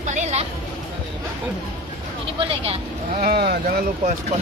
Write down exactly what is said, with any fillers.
Paling lah. Ini boleh nggak? Ah, jangan lupa